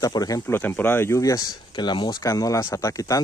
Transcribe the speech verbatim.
por ejemplo, temporada de lluvias, que la mosca no las ataque tanto.